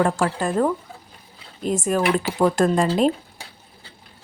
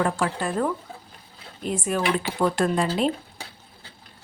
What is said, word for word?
కూడా పట్టదు, ఈజీగా ఉడికిపోతుందండి.